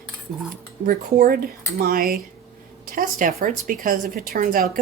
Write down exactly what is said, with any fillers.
record my test efforts, because if it turns out good,